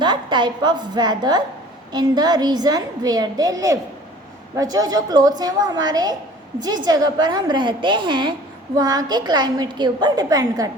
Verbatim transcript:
the type of weather in the region where they live. बच्चों जो clothes हैं वो हमारे जिस जगह पर हम रहते हैं वहाँ के क्लाइमेट के ऊपर डिपेंड करते हैं.